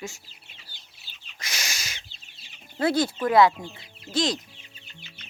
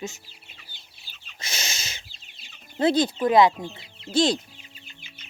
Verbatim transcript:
Ну йдіть, курятник, йдіть.